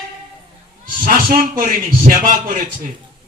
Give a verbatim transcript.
শাসন করেনি, সেবা করেছে।